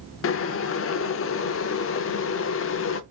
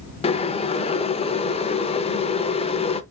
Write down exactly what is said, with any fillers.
(no speech)